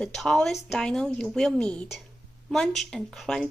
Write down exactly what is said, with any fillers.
the tallest dino you will meet. Munch and crunch